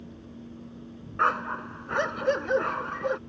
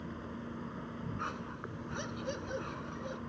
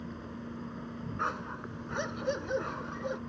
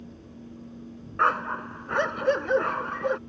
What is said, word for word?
(no speech)